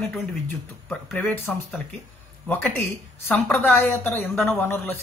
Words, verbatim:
విద్యుత్తు ప్రైవేట్ సంస్థలకి ఒకటి సంప్రదాయేతర ఇంధన వనరుల